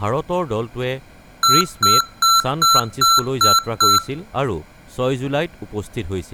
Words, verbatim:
ভাৰতৰ দলটোৱে ত্ৰিশ মে'ত ছান ফ্ৰান্সিস্কোলৈ যাত্ৰা কৰিছিল আৰু ছয় জুলাইত উপস্থিত হৈছিল।